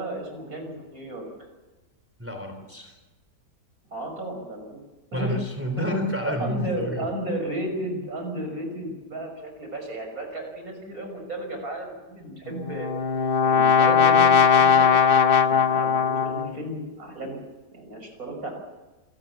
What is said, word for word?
اسمه كان في نيويورك. لا ما اعرفش. اه طبعا انا مش مندمج على اندر اندر ريتد اندر ريتد بقى بشكل بشع يعني. بقى في ناس كتير قوي مندمجه في عالم بتحب الفيلم عالمي يعني. انا اتفرجت